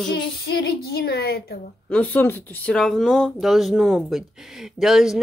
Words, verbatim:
Середина этого. Но солнце-то все равно должно быть. Должны